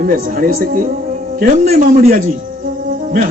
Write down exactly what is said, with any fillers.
તમે જાણી શકે કેમ નહીં મામડિયાજી? મેં